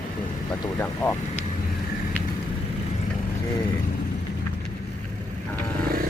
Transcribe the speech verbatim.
ประตูทางอ้อมโอเค